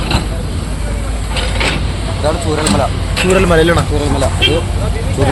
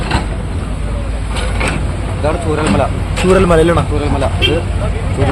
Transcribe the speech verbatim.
ഇതാണ് ചൂരൽമല. ചൂരൽമല അല്ലേണ? ചൂരൽമല. ഇത്